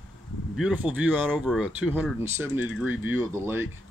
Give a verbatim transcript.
Beautiful view out over a two hundred seventy degree view of the lake.